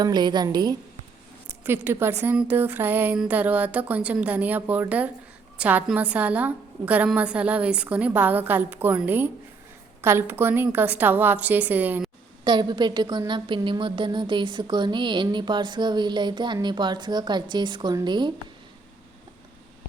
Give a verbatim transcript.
లేదండి. Fifty percent fry అయిన తర్వాత కొంచెం ధనియా పౌడర్, చాట్ మసాలా, గరం మసాలా వేసుకొని బాగా కలుపుకోండి. కలుపుకొని ఇంకా స్టవ్ ఆఫ్ చేసేయండి. తడిపి పెట్టుకున్న పిండి ముద్దను తీసుకొని ఎన్ని పార్ట్స్గా వీలైతే అన్ని పార్ట్స్గా కట్ చేసుకోండి.